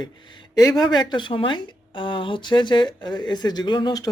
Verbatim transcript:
এইভাবে একটা সময় হচ্ছে যে এসএসডিগুলো নষ্ট